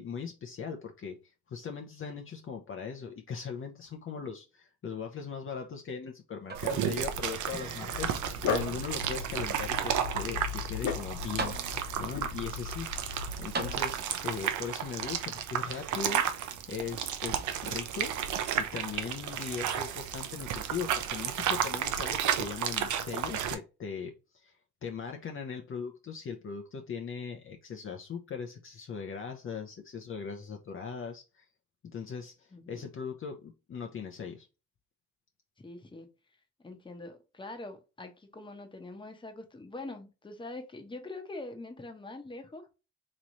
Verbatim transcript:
muy especial porque justamente están hechos como para eso y casualmente son como los, los waffles más baratos que hay en el supermercado. O sea, yo aprovecho todas las marcas, pero alguno lo puedes calentar y que quede, que quede como bien, ¿no? Y es así. Entonces, eh, por eso me gusta, porque es rápido, es, es rico y también diría que es bastante nutritivo, porque en México tenemos algo que se llaman sellos que te, te marcan en el producto si el producto tiene exceso de azúcares, exceso de grasas, exceso de grasas saturadas. Entonces, uh-huh. ese producto no tiene sellos. Sí, sí, entiendo. Claro, aquí como no tenemos esa costumbre, bueno, tú sabes que yo creo que mientras más lejos